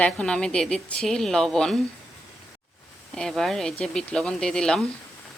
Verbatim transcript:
এখন আমি দিয়ে দিচ্ছি লবণ। এবার এই যে বিট লবণ দিয়ে দিলাম।